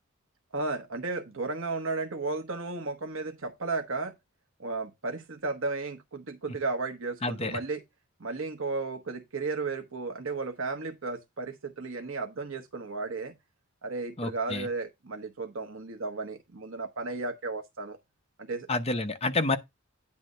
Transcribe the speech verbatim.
ఆ! అంటే దూరంగా ఉన్నాడంటే ఓళ్ళతోనూ మొఖం మీద చెప్పలేక ఆహ్, పరిస్థితి అర్థమయ్యి ఇంక కొద్ది హ్మ్. కొద్దిగా అవాయిడ్ చేసుకుంటూ అంతే. మళ్ళీ, మళ్ళీ ఇంకో కొద్దిగా కెరియర్ వైపు అంటే వాళ్ళ ఫ్యామిలీ పస్ పరిస్థితులు ఇయన్నీ అర్థం చేసుకొని వాడే, అరే! ఇప్పుడు ఓకే. కాదులే మళ్ళీ చూద్దాం ముందు ఇదవ్వని. ముందు నా పనయ్యాకే వస్తాను. అంటే స అదేలెండి. అంటే మ